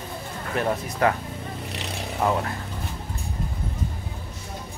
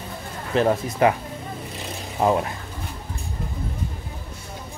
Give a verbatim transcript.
Pero así está ahora.